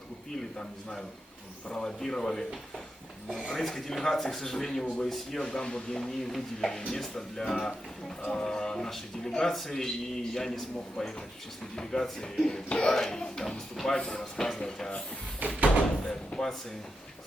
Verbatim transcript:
Купили, там, не знаю, пролоббировали. Украинской делегации, к сожалению, в ОБСЕ в Гамбурге не выделили место для э, нашей делегации, и я не смог поехать в числе делегации туда и там выступать и рассказывать о этой оккупации.